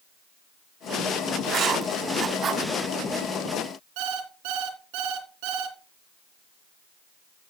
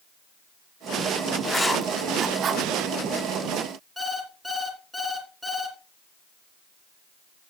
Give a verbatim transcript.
(no speech)